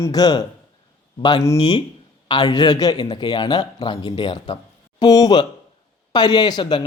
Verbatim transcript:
റങ്ക് ഭംഗി, അഴക് എന്നൊക്കെയാണ് റങ്കിൻ്റെ അർത്ഥം. പൂവ് പര്യായ ശബ്ദങ്ങൾ